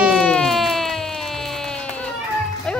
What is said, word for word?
Ayo